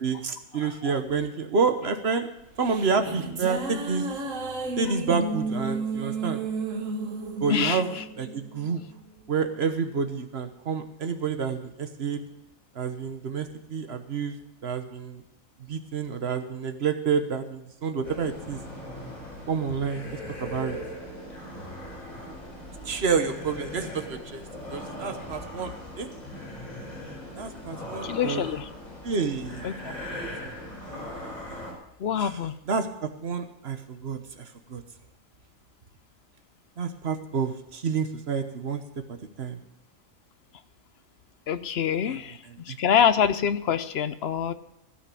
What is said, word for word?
pé kí ló ṣe ẹ́ ọ̀gbẹ́ni kí oh my friend come on be happy oya take this take this back route and you understand but you have like a group where everybody you can come anybody that has been essayed that has been domestically abused that has been beaten or that has been neglected that has been disowned whatever it is come online let's talk about it share your problem get it off your chest because that's part one eh that's part one Kí ló ṣẹlẹ̀? hey Okay. What happened? that's part one I forgot I forgot that's part of healing society one step at a time Okay. I Can I answer the same question or